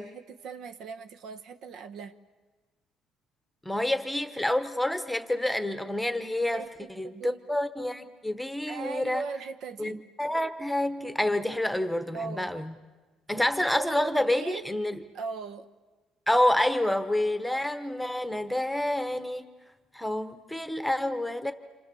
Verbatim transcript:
حتة سلمى يا سلامة دي خالص، الحتة اللي قبلها. ما هي في في الاول خالص هي بتبدا الاغنيه اللي هي في الدنيا كبيره ايوه الحتة دي. وانتهى ك... ايوه دي حلوه قوي برضو، بحبها اه قوي. انت اصلا اصلا واخده بالي ان ال... اه او ايوه ولما ناداني حبي الاولاني